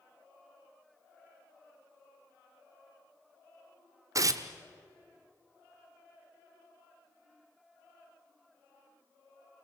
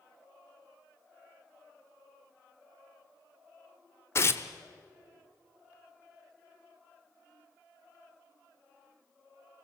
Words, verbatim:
(no speech)